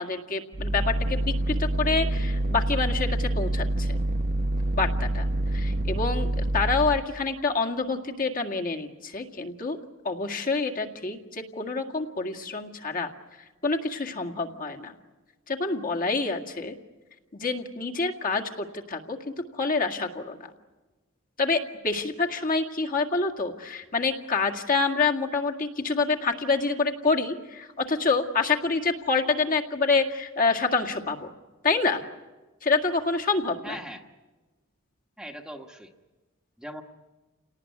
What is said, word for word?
আমাদেরকে মানে ব্যাপারটাকে বিকৃত করে বাকি মানুষের কাছে পৌঁছাচ্ছে বার্তাটা, এবং তারাও আর কি খানিকটা অন্ধভক্তিতে এটা মেনে নিচ্ছে। কিন্তু অবশ্যই এটা ঠিক যে কোনো রকম পরিশ্রম ছাড়া কোনো কিছু সম্ভব হয় না। যেমন বলাই আছে যে নিজের কাজ করতে থাকো কিন্তু ফলের আশা করো না। তবে বেশিরভাগ সময় কি হয় বলো তো, মানে কাজটা আমরা মোটামুটি কিছুভাবে ফাঁকিবাজি করে করি, অথচ আশা করি যে ফলটা যেন একেবারে আহ, শতাংশ পাবো, তাই না? সেটা তো কখনো সম্ভব না। হ্যাঁ, হ্যাঁ, হ্যাঁ, এটা তো অবশ্যই। যেমন